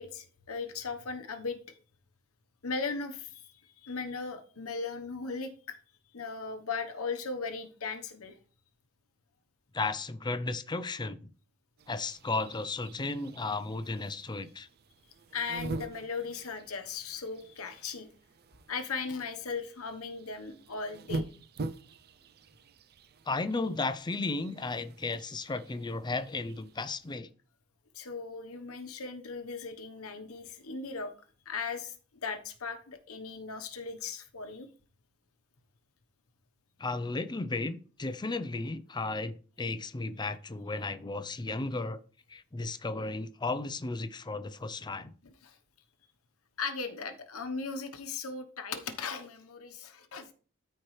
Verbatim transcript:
It's uh, it's often a bit melanof- melo- melancholic, uh, but also very danceable. That's a good description. It's got a certain uh, moodiness to it. And the melodies are just so catchy. I find myself humming them all day. I know that feeling. Uh, it gets stuck in your head in the best way. So, you mentioned revisiting nineties indie rock. Has that sparked any nostalgia for you? A little bit, definitely. Uh, it takes me back to when I was younger, discovering all this music for the first time. I get that. Uh, music is so tied to memories,